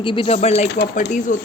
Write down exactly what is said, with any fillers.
की भी रबड़ लाइक प्रॉपर्टीज होती